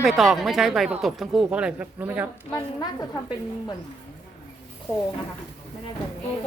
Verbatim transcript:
ใบตองไม่ใช้ใบประกบทั้งคู่เพราะอะไรครับรู้ไหมครับมันน่าจะทำเป็นเหมือนโครงอะค่ะไม่ได้ตรงนี้